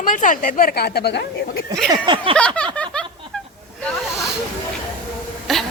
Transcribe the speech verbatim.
मला चालतायत बरं का आता बघा